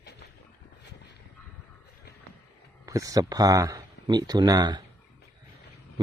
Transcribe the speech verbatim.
พฤษภามิถุนา